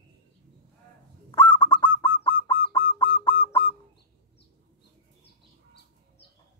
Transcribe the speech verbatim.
(no speech)